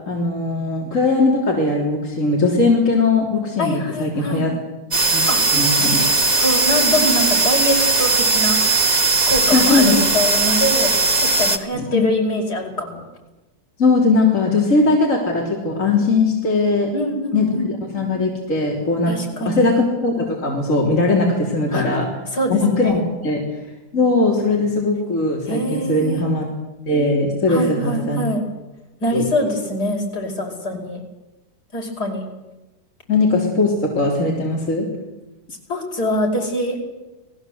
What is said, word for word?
あのー暗闇とかでやるボクシング、女性向けのボクシングって最近流行ってますよね。なんともなんかダイエット的な効果もあるみたいなので、確かに流行ってるイメージあるかも。そうで、なんか女性だけだから結構安心してうんね、誰でも参加できて、こうなんか確か汗だくの効果とかもそう見られなくて済むから、そうです楽なね。ので、そう、それですごく最近それにハマって、ストレはいスはい発散はい。なりそうですね、ストレス発散に。確かに。何かスポーツとかされてます？スポーツは私、